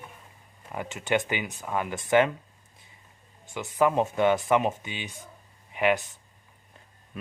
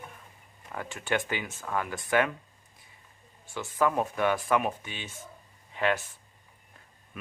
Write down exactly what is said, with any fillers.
uh, to test things on the same. So some of the some of these has